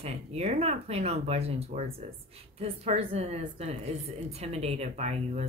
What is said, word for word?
You're not planning on budging towards this. This person is gonna is intimidated by you